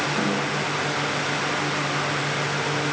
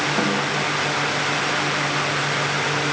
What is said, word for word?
(no speech)